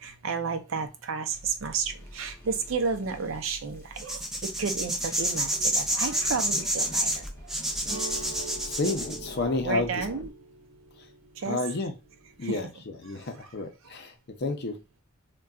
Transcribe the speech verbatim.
I like that process mastery. The skill of not rushing life. It could instantly master that. I probably feel See, it's funny lighter. We're how this. done? Uh, Just? yeah, yeah, yeah, yeah. Right. Thank you.